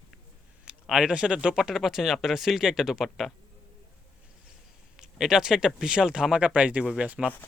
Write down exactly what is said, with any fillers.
আর এটার সাথে দোপাট্টাটা পাচ্ছেন আপনারা সিল্কি একটা দোপাট্টা। এটা আজকে একটা বিশাল ধামাকা প্রাইস দিব ব্যাস, মাত্র